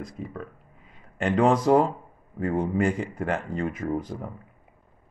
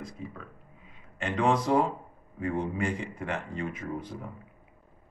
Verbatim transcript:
keeper. And doing so, we will make it to that New Jerusalem.